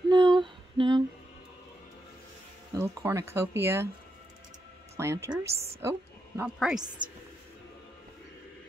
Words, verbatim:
No, no. Little cornucopia planters. Oh, not priced.